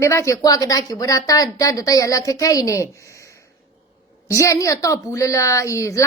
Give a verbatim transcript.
没把钱挂给他去，不他打打的他也来开开呢。也你要到不了了，伊。